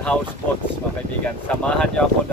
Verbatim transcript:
House boats, mga kaibigan. Samahan niyo ako